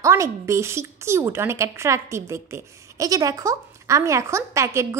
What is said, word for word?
অনেক বেশি কিউট, অনেক অ্যাট্রাকটিভ দেখতে। এই যে দেখো আমি এখন প্যাকেটগুলো